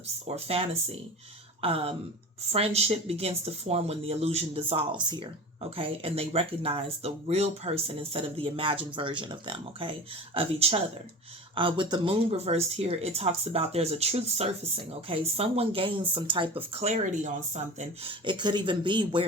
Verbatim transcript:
or fantasy. Um, friendship begins to form when the illusion dissolves here. Okay. And they recognize the real person instead of the imagined version of them. Okay. Of each other. Uh, with the moon reversed here, it talks about there's a truth surfacing. Okay. Someone gains some type of clarity on something. It could even be where